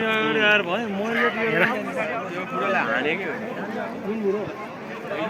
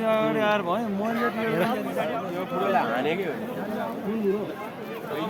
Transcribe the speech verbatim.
भयो